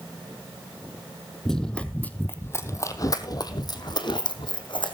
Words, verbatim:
(no speech)